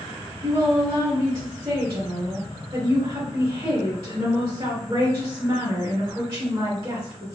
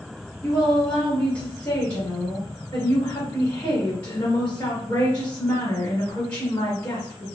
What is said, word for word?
You will allow me to say, General, that you have behaved in a most outrageous manner in approaching my guest with